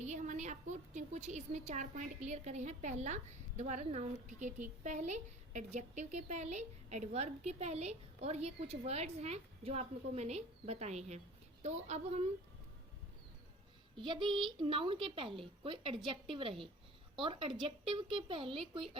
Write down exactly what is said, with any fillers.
ये हमने आपको कुछ इसमें चार पॉइंट क्लियर करे हैं। पहला, दोबारा नाउन के ठीक पहले, एडजेक्टिव के पहले, एडवर्ब के पहले, और ये कुछ वर्ड्स हैं जो आपको मैंने बताए हैं। तो अब हम, यदि नाउन के पहले कोई एडजेक्टिव रहे और एडजेक्टिव के पहले कोई